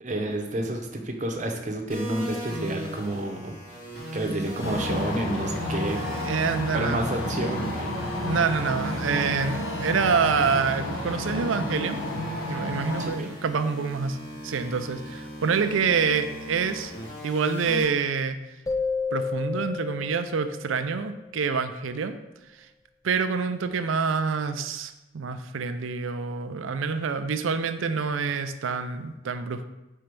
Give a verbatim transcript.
Es de esos típicos, ah, es que eso tiene un nombre especial, como que les dicen como shonen, no sé qué, Eh, no, pero más no, acción. no, no, no. Eh, era. ¿Conoces Evangelion? Me imagino que sí. capaz un poco más. Sí, entonces. Ponerle que es igual de profundo, entre comillas, o extraño que Evangelion, pero con un toque más. Más friendly, o al menos la- visualmente no es tan, tan brusco.